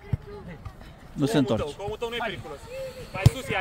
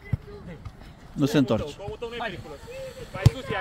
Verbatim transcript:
Nu se întoarce.